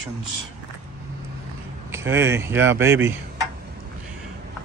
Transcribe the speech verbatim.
Okay, yeah, baby.